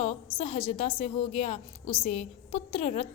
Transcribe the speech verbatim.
सहजता से हो गया। उसे पुत्र रत्न